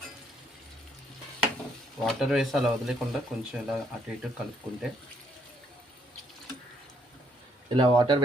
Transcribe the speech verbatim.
water వేసి అలా వదిలేకుండా కొంచెం ఇలా అటు ఇటు కలుపుకుంటే ఇలా వాటర్